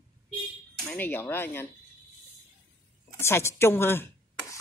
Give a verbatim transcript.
Máy này dọn ra nhanh. Xài chung ha.